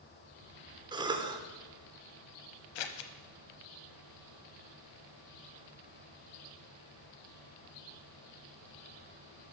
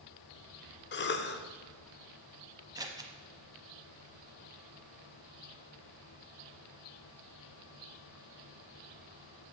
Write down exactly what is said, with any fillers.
(no speech)